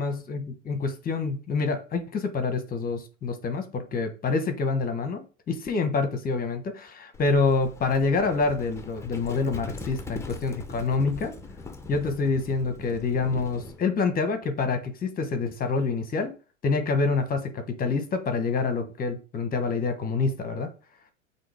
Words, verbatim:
Más en, en cuestión, mira, hay que separar estos dos, dos temas porque parece que van de la mano, y sí, en parte sí, obviamente, pero para llegar a hablar del, del modelo marxista en cuestión económica, yo te estoy diciendo que, digamos, él planteaba que para que exista ese desarrollo inicial, tenía que haber una fase capitalista para llegar a lo que él planteaba la idea comunista, ¿verdad?